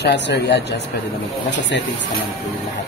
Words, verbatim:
Siya, sir, i-adjust pwede naman po. Nasa settings naman po yung lahat.